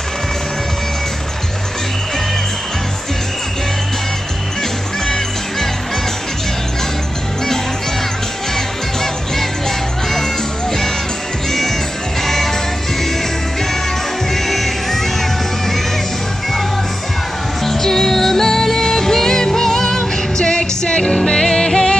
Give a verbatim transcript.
Too many people take second base.